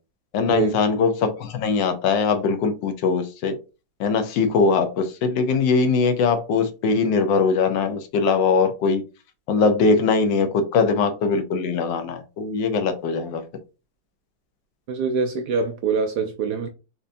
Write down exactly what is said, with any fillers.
है ना, इंसान को सब कुछ नहीं आता है, आप बिल्कुल पूछो उससे, है ना, सीखो आप उससे, लेकिन यही नहीं है कि आपको उस पे ही निर्भर हो जाना है, उसके अलावा और कोई मतलब देखना ही नहीं है, खुद का दिमाग तो बिल्कुल नहीं लगाना है, तो ये गलत हो जाएगा फिर। मुझे जैसे कि आप बोला, सच बोले,